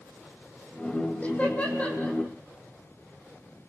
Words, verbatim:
(no speech)